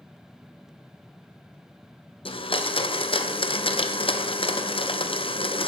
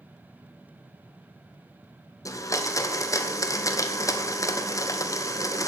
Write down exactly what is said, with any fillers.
(no speech)